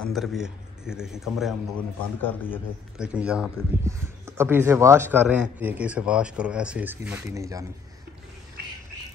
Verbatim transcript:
अंदर भी है, ये देखें कमरे हम लोगों ने बंद कर लिए थे, लेकिन यहाँ पे भी तो अभी इसे वाश कर रहे हैं। ये कि इसे वाश करो, ऐसे इसकी मिट्टी नहीं जानी।